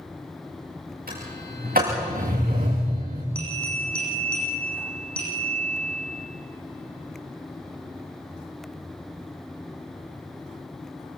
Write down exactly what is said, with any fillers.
(no speech)